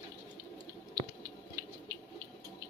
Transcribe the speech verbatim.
(no speech)